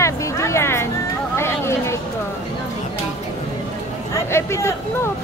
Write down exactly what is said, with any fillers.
Video yan. Ay, ang ingay ko. Eh, pindot mo.